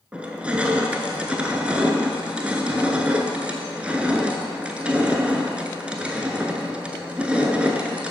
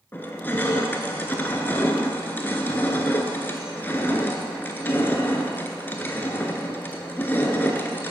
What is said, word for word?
(no speech)